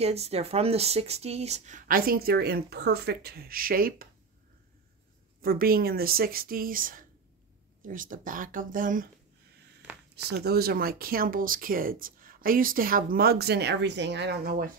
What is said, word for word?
kids. They're from the sixties. I think they're in perfect shape for being in the sixties. There's the back of them. So those are my Campbell's kids. I used to have mugs and everything. I don't know what